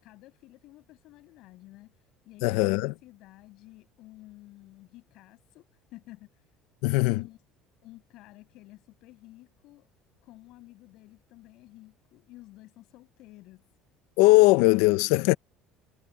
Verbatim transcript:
cada filha tem uma personalidade, né? E aí tem nessa Aham. cidade um ricaço, um, um cara que ele é super rico, com um amigo dele que também é rico, e os dois são solteiros. Oh, meu Deus.